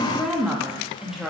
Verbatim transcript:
grandmother enjoyed